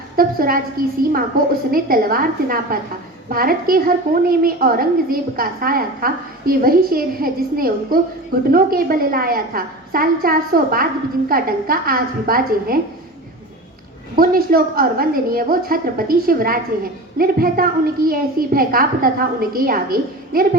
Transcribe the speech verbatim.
तब स्वराज की सीमा को उसने तलवार से नापा था। भारत के हर कोने में औरंगजेब का साया था। ये वही शेर है जिसने उनको घुटनों के बल लाया था। साल चार सौ बाद भी जिनका डंका आज भी बाजे हैं, पुण्य श्लोक और वंदनीय वो छत्रपति शिवराज हैं। निर्भयता उनकी ऐसी भय कांपता था उनके आगे। निर्भय